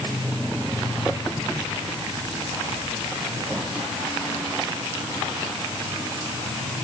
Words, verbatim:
(no speech)